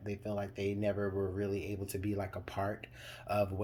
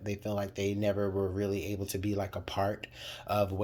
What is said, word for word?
they feel like they never were really able to be like a part of